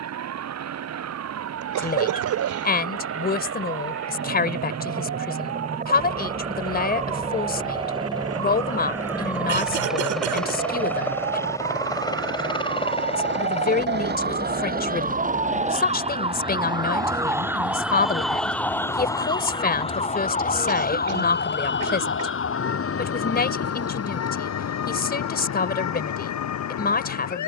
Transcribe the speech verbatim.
leg, and, worse than all, has carried it back to his prison. Cover each with a layer of force meat, roll them up in a nice foil and skewer them with a very neat little French ribbon. Such things being unknown to him in his fatherland, he of course found the first essay remarkably unpleasant. But with native ingenuity, he soon discovered a remedy. It might have a